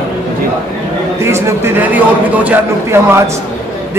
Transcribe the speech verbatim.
तीस नुक्ते दे दी और भी दो चार नुक्ते हम आज